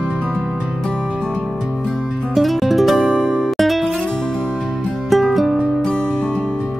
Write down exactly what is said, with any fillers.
(no speech)